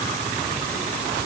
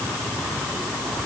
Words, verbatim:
(no speech)